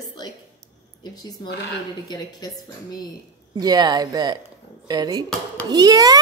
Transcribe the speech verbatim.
Like, if she's motivated to get a kiss from me. Yeah, I bet. Ready? Yeah!